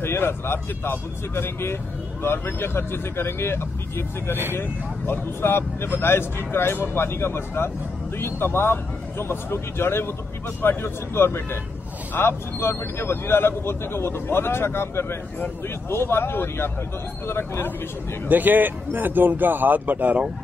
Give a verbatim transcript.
सैयद हजरात के ताबुन से करेंगे, गवर्नमेंट के खर्चे से करेंगे, अपनी जेब से करेंगे। और दूसरा आपने बताया स्ट्रीट क्राइम और पानी का मसला, तो ये तमाम जो मसलों की जड़ है वो तो पीपल्स पार्टी और सिंध गवर्नमेंट है। आप सिंध गवर्नमेंट के वजीर आला को बोलते हैं कि वो तो बहुत अच्छा काम कर रहे हैं, तो ये दो बातें हो रही है आपकी, तो इसको जरा क्लियरिफिकेशन देगा। देखिए, मैं तो उनका हाथ बटा रहा हूँ।